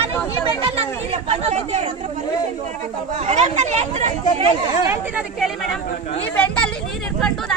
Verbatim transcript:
ಕೇಳಿ ಮೇಡಮ್, ಈ ಬೆಂಡಲ್ಲಿ ನೀರ್ ಇಟ್ಕೊಂಡು